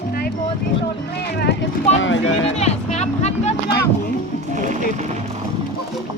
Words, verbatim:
ในโบที่โดนแม่มาเป็นปอนด์นี่เนี่ยสามพันก็ไม่ได้